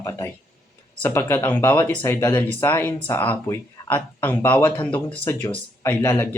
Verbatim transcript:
patay. Sapagkat ang bawat isa ay dadalisain sa apoy at ang bawat handog sa Diyos ay lalagyan